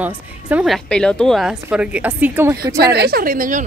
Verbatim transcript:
Somos unas pelotudas, porque así como escucharon. Bueno, ellas rinden, yo no.